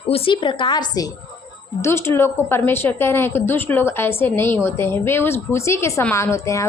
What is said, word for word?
उसी प्रकार से दुष्ट लोग को परमेश्वर कह रहे हैं कि दुष्ट लोग ऐसे नहीं होते हैं, वे उस भूसी के समान होते हैं।